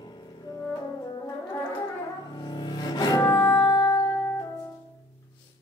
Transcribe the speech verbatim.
(no speech)